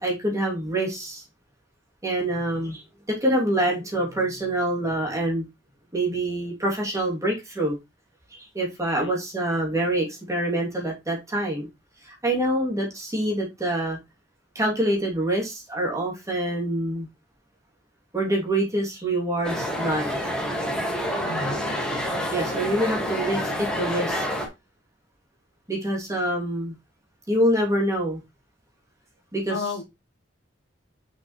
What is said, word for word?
I could have risks, and um, that could have led to a personal uh, and maybe professional breakthrough if I was uh, very experimental at that time. I now that see that the calculated risks are often where the greatest rewards lie. Yes, you really have to really take the risk because um, you will never know because Um,